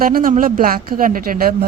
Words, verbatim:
സാധാരണ നമ്മൾ ബ്ലാക്ക് കണ്ടിട്ടുണ്ട്,